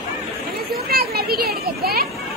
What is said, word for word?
video